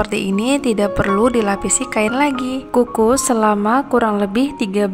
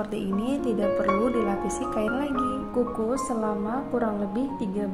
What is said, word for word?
Seperti ini, tidak perlu dilapisi kain lagi. Kukus selama kurang lebih tiga belas